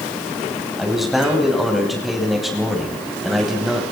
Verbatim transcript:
I was bound in honor to pay the next morning, and I did not